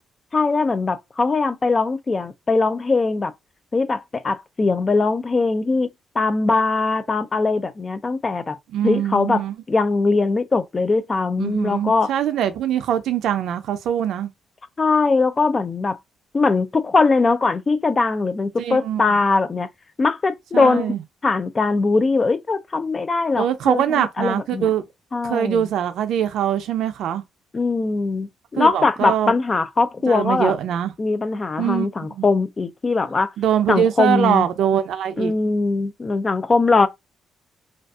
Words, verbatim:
ใช่ใช่เหมือนแบบเขาพยายามไปร้องเสียงไปร้องเพลงแบบเฮ้ยแบบไปอัดเสียงไปร้องเพลงที่ตามบาร์ตามอะไรแบบเนี้ยตั้งแต่แบบอืเฮ้ยเขาแบบมยังเรียนไม่จบเลยด้วยซ้อือำหือแล้วก็ใช่ส่วนใหญ่พวกนี้เขาจริงจังนะเขาสู้นะใช่แล้วก็เหมือนแบบเหมือนทุกคนเลยเนาะก่อนที่จะดังหรือเป็นซูจริงเปอร์สตาร์แบบเนี้ยมักจะโดใช่นผ่านการบูลลี่แบบเอ้ยเธอทำไม่ได้หรเอออกเธอเขาก็หนักอะไรนะคือแบบเนี้ยใช่เคยดูสารคดีเขาใช่ไหมคะอืมนอกจากแบคือแบบก็บปัญหาครอบคเจอรัวก็แบบมาเยอะนะมีปัญหาอืทางสังคมมอีกที่แบบว่าโดนโปรสังคม ดิวเซอร์หลอกโดนอะไรอือีกมสังคมหลอก